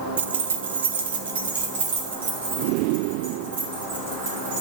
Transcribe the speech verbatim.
(no speech)